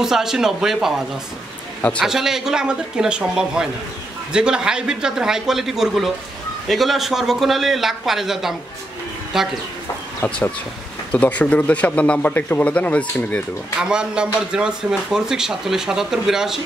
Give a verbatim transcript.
পঁচাশি নব্বই পাওয়া যাচ্ছে। আসলে এগুলো আমাদের কেনা সম্ভব হয় না, যেগুলো হাইব্রিড জাতের হাই কোয়ালিটি গরুগুলো এগুলো সর্বক্ষণ হলে লাখ পারে যা দাম থাকে। আচ্ছা আচ্ছা, তো দর্শকদের উদ্দেশ্যে আপনার নাম্বারটা একটু বলে দেন, আমরা স্ক্রিনে দিয়ে দেবো। আমার number zero seven four six সাতচল্লিশ সাতাত্তর বিরাশি।